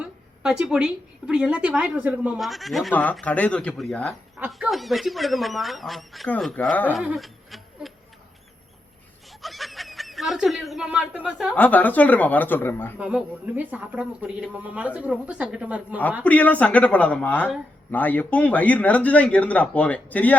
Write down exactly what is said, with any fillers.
பச்சி பொடி இப்படி எல்லாத்தையும் வாங்கிட்டு வர சொல்லுங்க மாமா. ஏம்மா கடையை துவைக்க போறியா? அக்காவுக்கு பச்சி போடணும் மாமா. அக்காவுக்கா? வர சொல்லிருக்கு மாமா அடுத்த மாசம். ஆ வர சொல்றேம்மா வர சொல்றேம்மா. மாமா ஒண்ணுமே சாப்பிடாம போறீங்க மாமா, மனசுக்கு ரொம்ப சங்கடமா இருக்கு மாமா. அப்படியெல்லாம் சங்கடப்படாதம்மா, நான் எப்பவும் வயிறு நிறைஞ்சுதான் இங்க இருந்து நான் போவேன் சரியா?